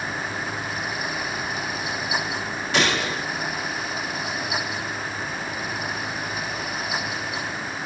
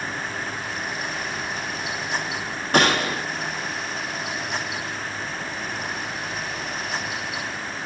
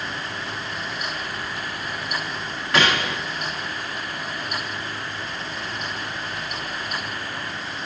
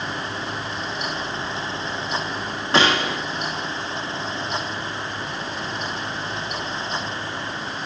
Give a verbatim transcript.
(no speech)